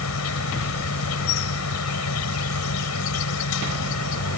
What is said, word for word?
(no speech)